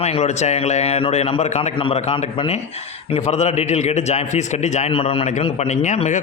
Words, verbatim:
எங்களோட சே எங்களை என்னுடைய நம்பர் காண்டாக்ட் நம்பரை காண்டாக்ட் பண்ணி நீங்கள் ஃபர்தராக டீட்டெயில் கேட்டு ஜாயின் ஃபீஸ் கட்டி ஜாயின் பண்ணுறோம்னு நினைக்கிறவங்க பண்ணிங்க. மிக